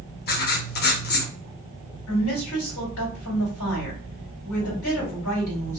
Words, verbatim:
Her mistress looked up from the fire, where the bit of writing was